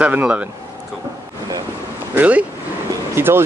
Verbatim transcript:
seven eleven. Cool. No. Really? He told you.